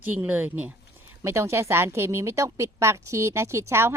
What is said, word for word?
จริงเลยเนี่ยไม่ต้องใช้สารเคมีไม่ต้องปิดปากฉีดนะฉีดเช้า